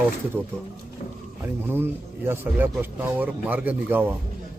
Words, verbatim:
अवस्थेत होतं आणि म्हणून या सगळ्या प्रश्नावर मार्ग निघावा